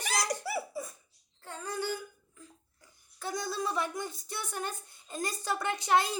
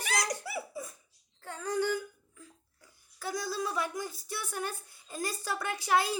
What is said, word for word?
Kanalın kanalıma bakmak istiyorsanız Enes Toprak Şahin